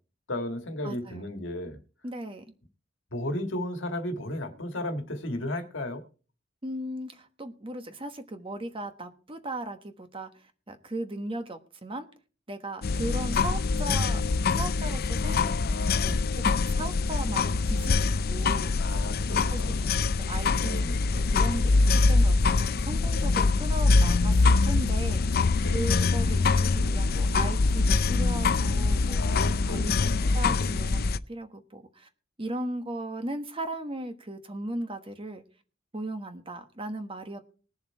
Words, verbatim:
다는 생각이 맞아요. 드는 게 네. 머리 좋은 사람이 머리 나쁜 사람 밑에서 일을 할까요? 음 또 모르죠. 사실 그 머리가 나쁘다라기보다 그러니까 그 능력이 없지만 내가 그런 사업자 사업가로서 성공했고 그 사업자만의 기술이 있고 아 그리고 그렇죠. 그 아이디 이런 게 있기 때문에 어쨌든 성공적으로 끊어 나갔을 텐데 그거를 이루기 위한 뭐 아이티도 필요하고 뭐 아 그렇죠. 전문가적인 영역도 필요하고 뭐 이런 거는 "사람을 그 전문가들을 고용한다."라는 말이었